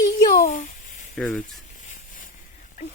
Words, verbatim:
yiyor. Evet.